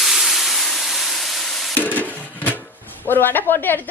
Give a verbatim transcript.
ஒரு வடை போட்டு எடுத்து